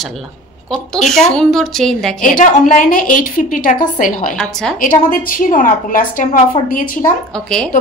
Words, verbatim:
মাশাআল্লাহ কত সুন্দর চেইন দেখেন। এটা অনলাইনে আট পঞ্চাশ টাকা সেল হয়। আচ্ছা, এটা আমাদের ছিল না আপু, লাস্ট টাইম আমরা অফার দিয়েছিলাম। ওকে, তো